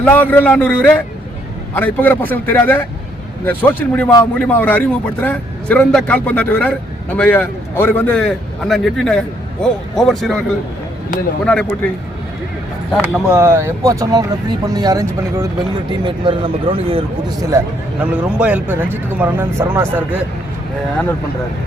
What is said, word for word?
எல்லா ஆக்ரல் நானூறு இவரு. ஆனால் இப்போ இருக்கிற பசங்களுக்கு தெரியாத இந்த சோசியல் மீடியா மூலியமாக அவரை அறிமுகப்படுத்துகிறேன். சிறந்த கால்பந்தாட்ட வீரர். நம்ம அவருக்கு வந்து அண்ணன் எட்வின் ஓவர்சீர் அவர்கள் கொண்டாடை போற்றி சார் நம்ம எப்போ சொன்னாலும் ரெஃப்ரி பண்ணி அரேஞ்ச் பண்ணி கொடுத்து பெங்களூர் டீம்மேட் மாதிரி நம்ம கிரவுண்டுக்கு புதுசு இல்லை நம்மளுக்கு ரொம்ப ஹெல்ப். ரஞ்சித் குமார் அண்ணன் சரவணா சாருக்கு ஹேண்டில் பண்ணுறாரு.